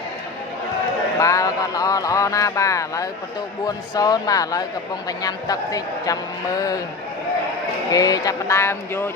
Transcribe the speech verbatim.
ba con lo lo na ba lấyประตูbuôn xôn ba lấy cặp bông tay nhâm tắc thì chăm mơ kê chắp đam vô